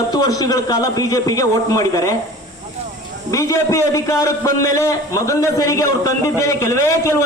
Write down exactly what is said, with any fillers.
ಹತ್ತು ವರ್ಷಗಳ ಕಾಲ ಬಿಜೆಪಿಗೆ ವೋಟ್ ಮಾಡಿದ್ದಾರೆ. ಬಿಜೆಪಿ ಅಧಿಕಾರಕ್ಕೆ ಬಂದ ಮೇಲೆ ಮೊದಲನೇ ಸರಿಗೆ ಅವ್ರು ತಂದಿದ್ದೇನೆ ಕೆಲವೇ ಕೆಲವು